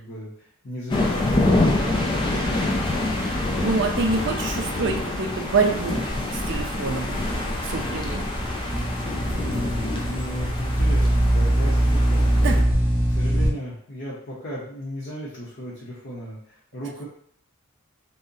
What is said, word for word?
Не за... Ну, а ты не хочешь устроить какую-то борьбу с телефоном собственным? К сожалению, я пока не заметил у своего телефона руку.